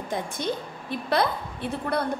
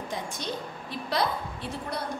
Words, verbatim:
எடுத்தாச்சு. இப்போ இது கூட வந்து